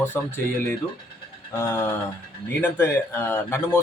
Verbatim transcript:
మోసం చేయలేదు. నేనంత నన్ను